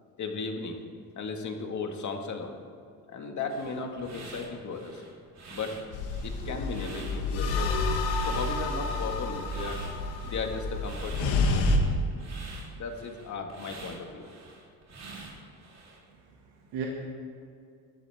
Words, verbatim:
every evening and listening to old songs alone. And that may not look exciting to others, but it can be negative to the soul. So hobbies are not performance, they are, they are just the comfort zone. That's it, uh, my point of view. Yeah.